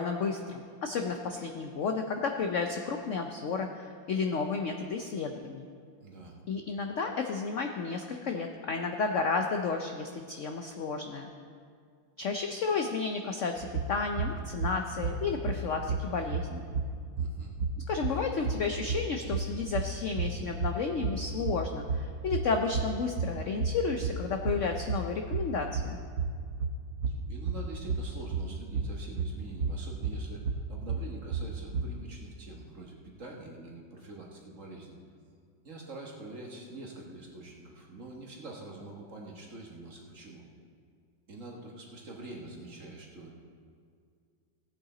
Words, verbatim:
быстро, особенно в последние годы, когда появляются крупные обзоры или новые методы исследований. Да. И иногда это занимает несколько лет, а иногда гораздо дольше, если тема сложная. Чаще всего изменения касаются питания, вакцинации или профилактики болезней. Скажи, бывает ли у тебя ощущение, что следить за всеми этими обновлениями сложно? Или ты обычно быстро ориентируешься, когда появляются новые рекомендации? Иногда действительно сложно следить за всеми изменениями, особенно если обновления касаются привычных тем, вроде питания или профилактики болезней. Я стараюсь проверять несколько источников, но не всегда сразу могу понять, что изменилось и почему. И надо только спустя время замечать, что